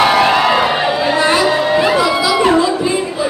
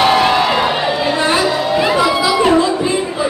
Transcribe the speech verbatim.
ใช่ไหมทุกคนต้องดูรุ่นพี่เป็นตัว